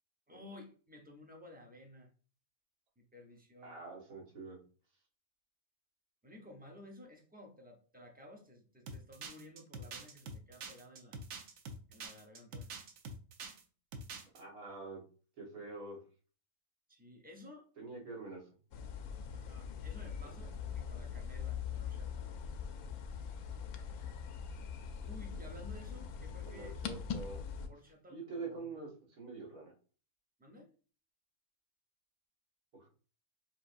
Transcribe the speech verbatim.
Uy, me tomé un agua de avena, mi perdición. Ah, son chidas. Lo único malo de eso es cuando te la, te la acabas, te, te, te estás muriendo por la avena que se te queda pegada en la, en la garganta. Ah, qué feo. Sí, eso. Tenía que darme eso. No, eso me pasa con la canela. Uy, y hablando de eso, ¿qué prefieres? Horchata. Y te dejo una situación medio rara. ¿Mande? Uf.